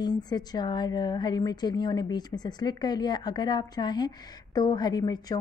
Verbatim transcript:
तीन से चार हरी मिर्चें ली, उन्हें बीच में से स्लिट कर लिया। अगर आप चाहें तो हरी मिर्चों